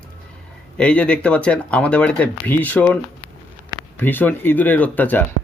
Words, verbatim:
এই যে দেখতে পাচ্ছেন আমাদের বাড়িতে ভীষণ ভীষণ ইঁদুরের অত্যাচার।